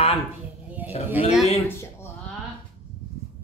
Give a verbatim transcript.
Sarap ya, ya, ya, ya, ya. Masya Allah.